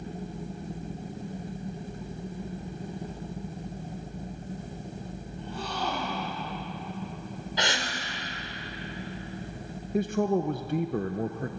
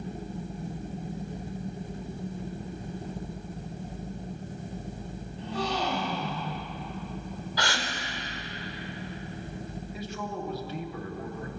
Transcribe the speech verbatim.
His trouble was deeper and more